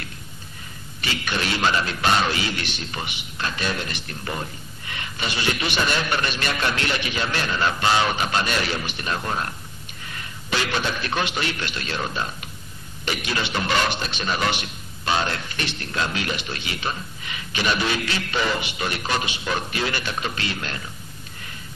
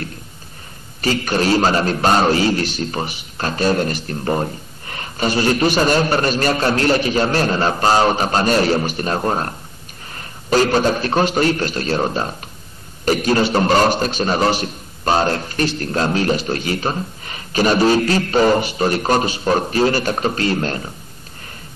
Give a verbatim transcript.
Τι κρίμα να μην πάρω είδηση πως κατέβαινε στην πόλη. Θα σου ζητούσα να έφερνες μια καμήλα και για μένα να πάω τα πανέρια μου στην αγορά. Ο υποτακτικός το είπε στο γεροντά του. Εκείνος τον πρόσταξε να δώσει παρευθύ την καμήλα στο γείτονα και να του πει πως το δικό του φορτίο είναι τακτοποιημένο.